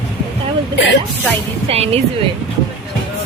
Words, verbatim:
काय बोलते Chinese Chinese वेळ